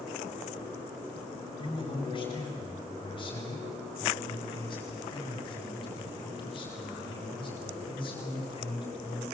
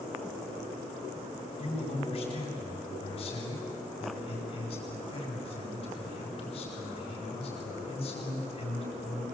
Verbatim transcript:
You will understand what I say when it is the thing come to be helpless on the heels of an insolent and